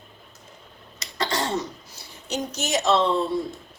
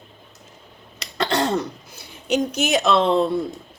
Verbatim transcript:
इनकी